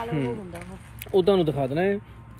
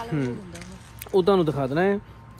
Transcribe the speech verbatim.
ਉਦਾਂ ਨੂੰ ਦਿਖਾ ਦੇਣਾ ਹੈ।